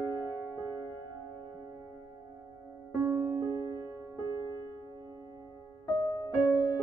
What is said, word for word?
(no speech)